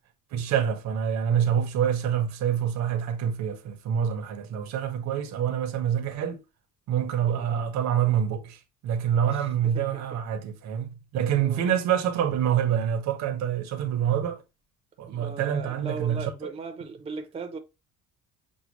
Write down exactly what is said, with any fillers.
في الشغف انا يعني انا شغوف شويه، الشغف شايفه بصراحه يتحكم فيا في, في معظم الحاجات. لو شغفي كويس او انا مثلا مزاجي حلو ممكن ابقى اطلع نار من بقي، لكن لو انا متضايق من حاجة عادي فاهم. لكن في ناس بقى شاطره بالموهبه، يعني اتوقع انت شاطر بالموهبه، تالنت ما عندك لو انك لا ب... شاطر. ما بال... بالاجتهاد